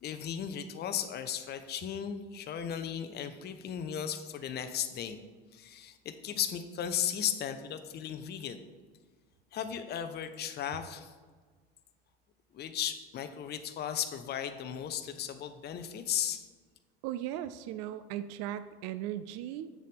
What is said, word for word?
Evening rituals are stretching, journaling, and prepping meals for the next day. It keeps me consistent without feeling rigid. Have you ever tracked which micro rituals provide the most noticeable benefits? Oh, yes, you know, I track energy